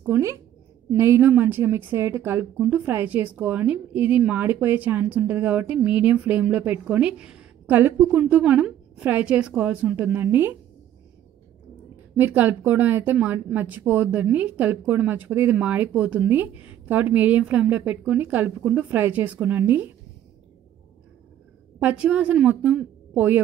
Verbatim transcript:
కొని నెయ్యిలో మంచిగా మిక్స్ అయ్యేట్టు కలుపుకుంటూ ఫ్రై చేసుకోవాలి. ఇది మాడిపోయే ఛాన్స్ ఉంటుంది కాబట్టి మీడియం ఫ్లేమ్లో పెట్టుకొని కలుపుకుంటూ మనం ఫ్రై చేసుకోవాల్సి ఉంటుందండి. మీరు కలుపుకోవడం అయితే మా మర్చిపోవద్దండి. కలుపుకోవడం మర్చిపోతే ఇది మాడిపోతుంది కాబట్టి మీడియం ఫ్లేమ్లో పెట్టుకొని కలుపుకుంటూ ఫ్రై చేసుకునండి. పచ్చివాసన మొత్తం పోయే